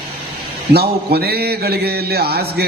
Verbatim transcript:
ನಾವು ಕೊನೆ ಗಳಿಗೆಯಲ್ಲಿ ಹಾಸಿಗೆ